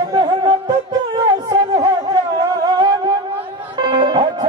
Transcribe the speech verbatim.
मेहनत